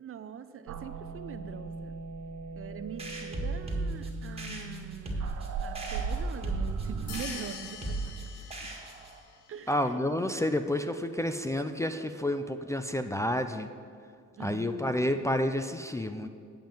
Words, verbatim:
Nossa, eu sempre fui medrosa. Eu era metida a, a corajosa, mas eu sempre fui medrosa. Ah, o meu eu não sei, depois que eu fui crescendo, que acho que foi um pouco de ansiedade, aí eu Uhum. parei, parei de assistir.